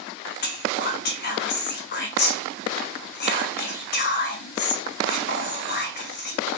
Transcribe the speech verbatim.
Want to know a secret? There are many times I'm more like a thief